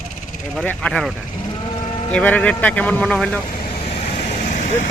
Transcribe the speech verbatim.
এবারে আঠারোটা। এবারে রেটটা কেমন মনে হলো?